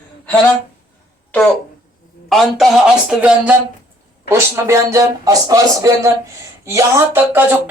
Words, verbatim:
है ना। तो अंतः अस्त व्यंजन, उष्ण व्यंजन, स्पर्श व्यंजन, यहाँ तक का जो